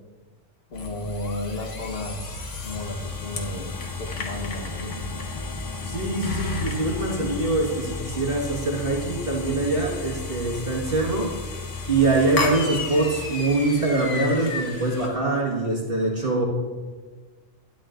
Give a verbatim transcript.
como en la zona, como un poco más. Sí, sí, sí, si ves Manzanillo, este, si quisieras hacer hiking también allá, este, está el cerro. Y ahí hay varios spots muy instagrameables donde puedes bajar y este, de hecho